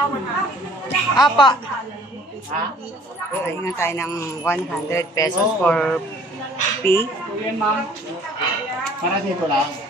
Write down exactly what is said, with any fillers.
Apa? Ay, nga tayo ng one hundred pesos for P. Para dito lang.